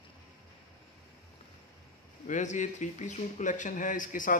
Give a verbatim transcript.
वैसे ये three piece suit collection है, इसके साथ